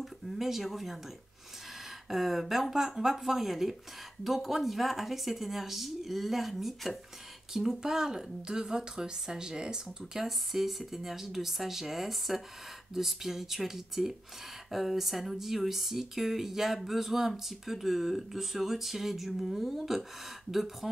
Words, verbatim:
mais j'y reviendrai. Euh, ben on, va, on va pouvoir y aller. Donc on y va avec cette énergie, l'ermite, qui nous parle de votre sagesse. En tout cas, c'est cette énergie de sagesse, de spiritualité. Euh, ça nous dit aussi qu'il y a besoin un petit peu de, de se retirer du monde, de prendre